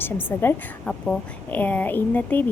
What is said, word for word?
ആശംസകൾ. അപ്പോൾ ഇന്നത്തെ